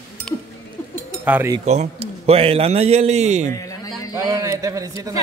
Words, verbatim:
Ah, rico. Juela, Nayeli. Bueno, te felicito.